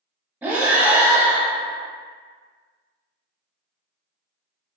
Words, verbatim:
(no speech)